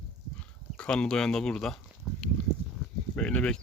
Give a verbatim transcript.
Karnı doyan da burada. Böyle bekliyor.